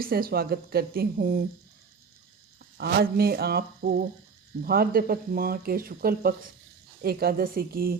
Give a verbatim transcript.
से स्वागत करती हूँ। आज मैं आपको भाद्रपद माह के शुक्ल पक्ष एकादशी की